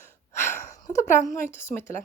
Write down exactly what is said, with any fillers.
No dobra, no i to w sumie tyle.